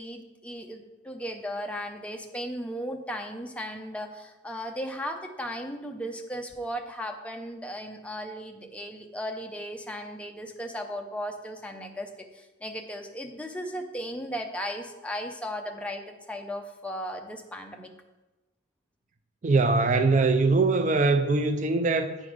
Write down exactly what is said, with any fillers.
eat, eat together and they spend more times, and uh, uh, they have the time to discuss what happened in early early, early days, and they discuss about positives and negative negatives. It, this is a thing that i s- I saw the brighter side of uh, this pandemic. Yeah, and uh, you know, uh, do you think that